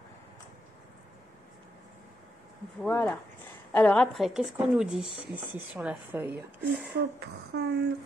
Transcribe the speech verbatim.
Voilà. Alors après, qu'est-ce qu'on nous dit ici sur la feuille? Il faut prendre